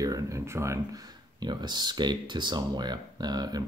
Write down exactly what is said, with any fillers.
here and, and try and, you know, escape to somewhere uh, and